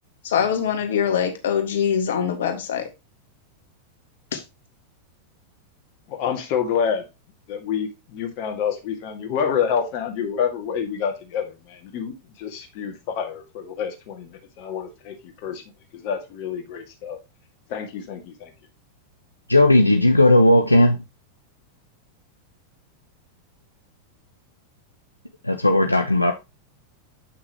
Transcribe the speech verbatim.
So I was one of your like O Gs on the website. Well, I'm so glad that we you found us, we found you, whoever the hell found you, whoever way we got together, man. You just spewed fire for the last twenty minutes, and I want to thank you personally, because that's really great stuff. Thank you, thank you, thank you. Jody, did you go to WOCAN? That's what we're talking about.